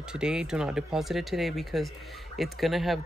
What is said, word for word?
today. Do not deposit it today because it's gonna have